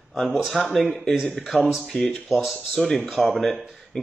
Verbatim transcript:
And what's happening is it becomes pH plus sodium carbonate,